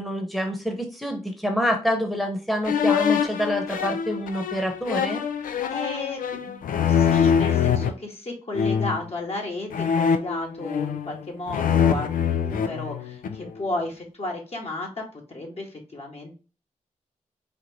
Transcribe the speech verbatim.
Tecnologia, è un servizio di chiamata dove l'anziano chiama e c'è dall'altra parte un operatore? Ehm, sì, nel senso che se collegato alla rete, collegato in qualche modo a un numero che può effettuare chiamata, potrebbe effettivamen